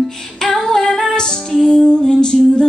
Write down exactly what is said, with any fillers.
And when I steal into the